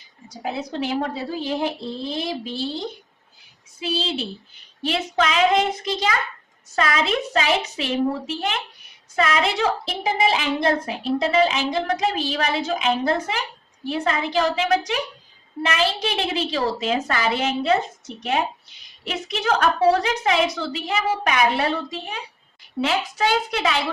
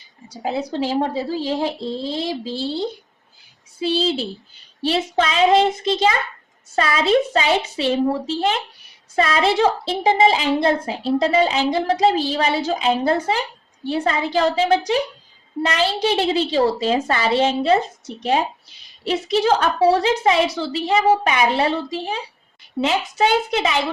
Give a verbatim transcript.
अच्छा पहले इसको नेम और दे दूं, ये है ए बी सी डी, ये स्क्वायर है, इसकी क्या सारी साइड सेम होती है, सारे जो इंटरनल एंगल्स हैं, इंटरनल एंगल मतलब ये वाले जो एंगल्स हैं ये सारे क्या होते हैं बच्चे नब्बे डिग्री के होते हैं सारे एंगल्स, ठीक है। इसकी जो अपोजिट साइड्स होती हैं वो पैरेलल होती हैं। नेक्स्ट है इसके डायगोनल